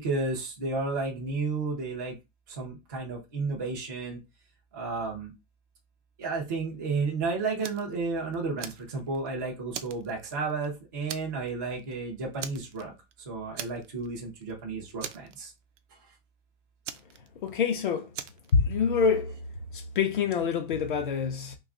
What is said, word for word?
because they are like new, they like some kind of innovation. um yeah, I think, and I like another, uh, another bands. For example, I like also Black Sabbath, and I like uh, Japanese rock, so I like to listen to Japanese rock bands. Okay, so you were speaking a little bit about this